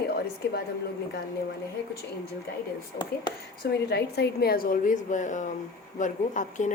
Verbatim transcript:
और इसके बाद हम लोग निकालने वाले हैं कुछ एंजल गाइडेंस। ओके, सो मेरी राइट साइड में एज ऑलवेज वर्गो आपके